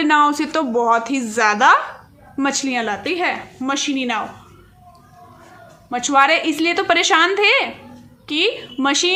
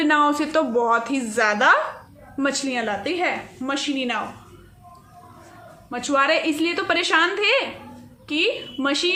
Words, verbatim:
नाव से तो बहुत ही ज़्यादा मछलियाँ लाती है मशीनी नाव। मछुआरे इसलिए तो परेशान थे कि मशीन